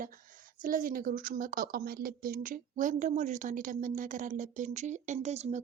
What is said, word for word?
ስለዚህ ነገሮችን መቋቋም አለብህ እንጂ ወይም ደግሞ ልጅቷ እንዴት መናገር አለብህ እንጂ እንደዚህ